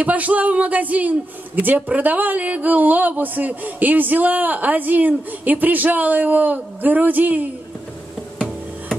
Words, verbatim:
И пошла в магазин, где продавали глобусы, и взяла один, и прижала его к груди.